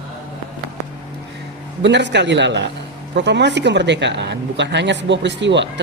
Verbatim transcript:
Benar sekali Lala, proklamasi kemerdekaan bukan hanya sebuah peristiwa,